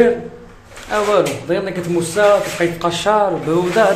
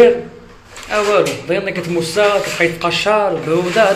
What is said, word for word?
اول ديالنا كتموسى كتبقى يتقشر بهودة.